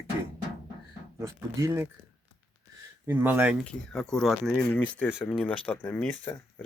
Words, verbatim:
такий розподільник. Він маленький, акуратний, він вмістився мені на штатне місце.